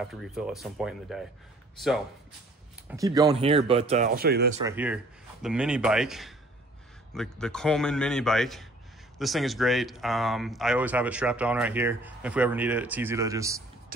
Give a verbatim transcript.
have to refill at some point in the day. So I'll keep going here, but uh, I'll show you this right here. The mini bike, the, the Coleman mini bike. This thing is great. Um, I always have it strapped on right here. If we ever need it, it's easy to just